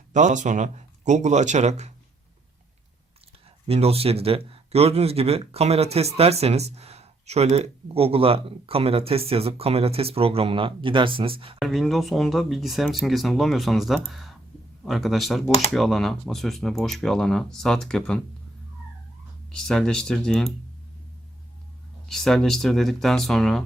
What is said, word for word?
Daha sonra Google'u açarak Windows yedide gördüğünüz gibi kamera test derseniz şöyle Google'a kamera test yazıp kamera test programına gidersiniz. Windows onda bilgisayarın simgesini bulamıyorsanız da arkadaşlar boş bir alana, masa üstünde boş bir alana sağ tık yapın. Kişiselleştir deyin. Kişiselleştir dedikten sonra